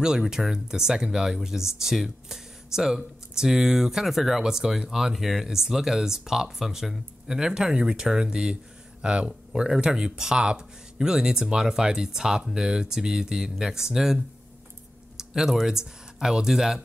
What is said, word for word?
really return the second value, which is two. So to kind of figure out what's going on here is to look at this pop function. And every time you return the, uh, or every time you pop, you really need to modify the top node to be the next node. In other words, I will do that